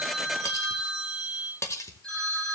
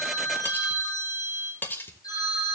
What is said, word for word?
(no speech)